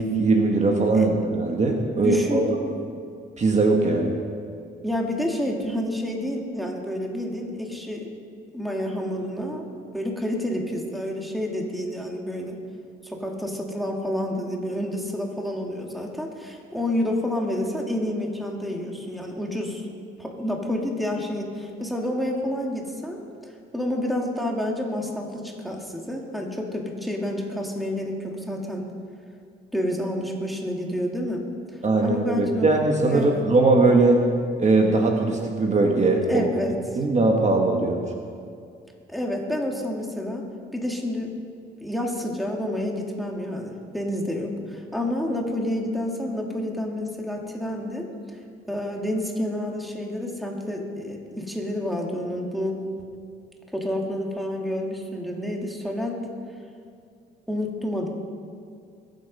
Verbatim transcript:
yirmi lira falan herhalde. Öyle pizza yok yani. Ya bir de şey hani şey değil yani böyle bildiğin ekşi maya hamuruna böyle kaliteli pizza öyle şey de değil yani böyle sokakta satılan falan da değil böyle önde sıra falan oluyor zaten. on euro falan verirsen en iyi mekanda yiyorsun yani ucuz. Napoli diğer şey mesela Roma'ya falan gitsen Roma biraz daha bence masraflı çıkar size. Hani çok da bütçeyi bence kasmaya gerek yok zaten döviz almış başına gidiyor değil mi? Ama Aynen bence öyle. Yani sanırım evet, Roma böyle e, daha turistik bir bölge olduğu evet. için daha pahalı oluyormuş. Evet ben olsam mesela bir de şimdi yaz sıcağı Roma'ya gitmem yani. Deniz de yok. Ama Napoli'ye gidersen Napoli'den mesela trenle e, deniz kenarı şeyleri semtle e, ilçeleri vardı onun bu fotoğraflarını falan görmüşsündür. Neydi? Solet unuttum adı.